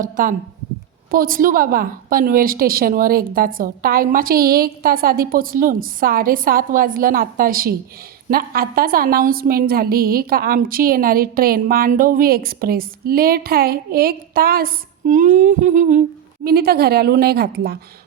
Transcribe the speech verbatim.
करतान पोचलू बाबा पनवेल स्टेशनवर एकदाचं. टायमाचे एक तास आधी पोचलून साडेसात वाजलं आत्ताशी ना. आताच अनाऊन्समेंट झाली का आमची येणारी ट्रेन मांडोवी एक्सप्रेस लेट आहे एक तास. मी तर घरालू नाही घातला